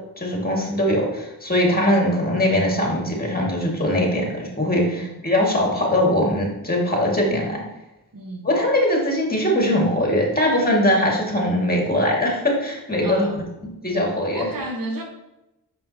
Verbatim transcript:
就是公司都有，所以他们可能那边的项目基本上都是做那边的，就不会比较少跑到我们，就跑到这边来。嗯，不过他那边的资金的确不是很活跃，大部分的还是从美国来的，美国嗯，比较活跃。我感觉就